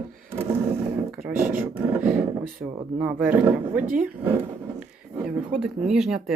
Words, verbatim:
Краще, щоб ось одна верхня в воді і виходить нижня теж.